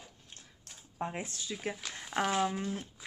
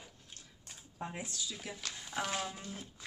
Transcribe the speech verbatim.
ein paar Reststücke. Ähm,